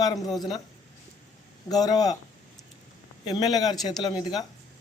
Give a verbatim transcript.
వారం రోజున గౌరవ ఎమ్మెల్యే గారి చేతుల మీదుగా